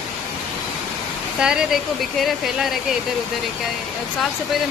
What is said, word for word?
सारे देखो बिखेरे फैला रखे इधर उधर। क्या है, अब साफ सफाई